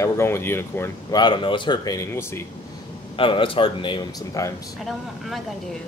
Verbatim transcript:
Yeah, we're going with unicorn. Well, I don't know. It's her painting. We'll see. I don't know. It's hard to name them sometimes. I don't. I'm not gonna do